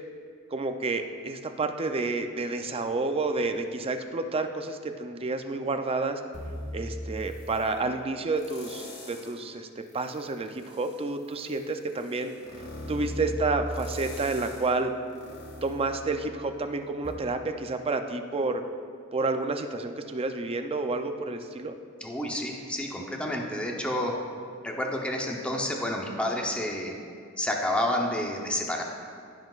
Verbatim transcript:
como que esta parte de de desahogo, de de quizá explotar cosas que tendrías muy guardadas, este, para al inicio de tus de tus, este, pasos en el hip hop, ¿tú tú sientes que también tuviste esta faceta en la cual tomaste el hip hop también como una terapia, quizá para ti por por alguna situación que estuvieras viviendo o algo por el estilo? Uy, sí, sí, completamente. De hecho, recuerdo que en ese entonces, bueno, mis padres se, se acababan de, de separar.